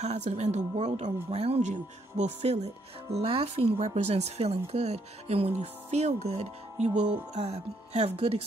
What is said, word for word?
positive, and the world around you will feel it. Laughing represents feeling good, and when you feel good, you will uh, have good experiences.